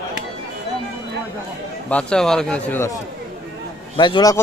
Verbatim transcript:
বাচ্চা ভালো কিনেছিল দর্শক ভাই। জোড়া